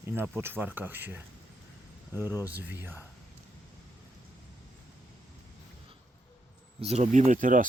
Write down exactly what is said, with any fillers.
i na poczwarkach się rozwija. Zrobimy teraz